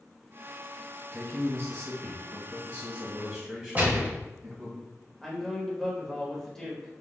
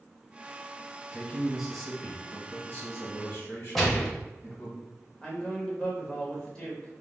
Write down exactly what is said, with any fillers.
Taking Mississippi for purposes of illustration, it will... I'm going to Bougival with the Duke.